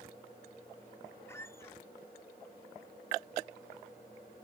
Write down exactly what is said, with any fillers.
(no speech)